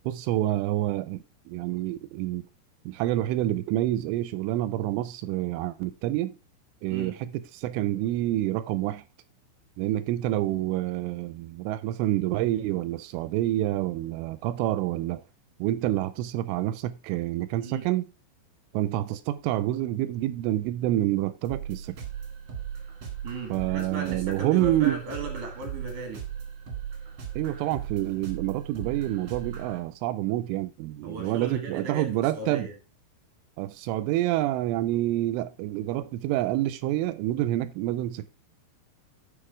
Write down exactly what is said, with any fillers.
بص، هو هو يعني ال- الحاجة الوحيدة اللي بتميز أي شغلانة بره مصر عن التانية، إيه، امم. حتة السكن دي رقم واحد. لأنك أنت لو آه، رايح مثلا دبي ولا السعودية ولا قطر ولا، وأنت اللي هتصرف على نفسك آه، مكان سكن، فأنت هتستقطع جزء كبير جدا جدا من مرتبك للسكن. امم. انا اسمع ان فلو السكن بيبقى فعلا هم، في اغلب الاحوال بيبقى غالي. ايوه طبعا في الامارات ودبي الموضوع بيبقى صعب موت، يعني هو اللي هو شغل لازم تبقى جامد تاخد هناك في مرتب. السعوديه. في السعودية يعني لا، الإيجارات بتبقى أقل شوية، المدن هناك مدن